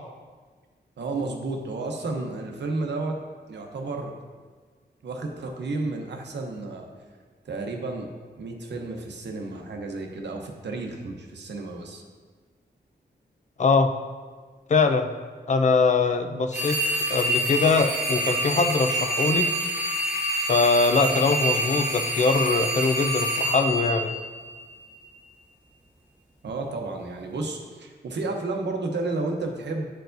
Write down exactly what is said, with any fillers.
اه مظبوط. هو اصلا الفيلم دوت يعتبر واخد تقييم من احسن آه، تقريبا مية فيلم في السينما، حاجه زي كده، او في التاريخ مش في السينما بس. اه فعلا. انا بصيت قبل كده وكان في حد رشحولي، فلا كلامك مظبوط، ده اختيار حلو جدا وفي محله يعني. اه طبعا يعني. بص، وفي افلام برضو تاني لو انت بتحب